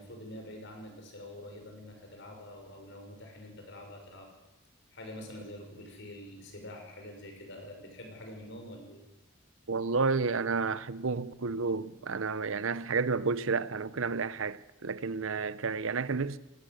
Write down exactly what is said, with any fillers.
المفروض إن هي بعيدة عنك، بس لو قريبة منك هتلعبها، أو أو لو متاح إن أنت تلعبها هتلعبها. حاجة مثلا زي ركوب الخيل، سباحة، حاجات زي كده، بتحب حاجة منهم ولا إيه؟ والله انا احبهم كلهم. انا يعني انا في الحاجات دي ما بقولش لا، انا ممكن اعمل اي حاجه، لكن آه، كان يعني انا كان نفسي